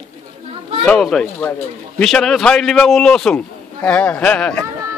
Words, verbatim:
Sağ ol dayı. Nişanınız hayırlı ve uğurlu olsun. He he.